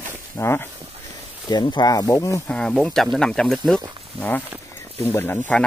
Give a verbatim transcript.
Đó. Thì ảnh pha bốn bốn trăm đến năm trăm lít nước. Đó. Trung bình ảnh pha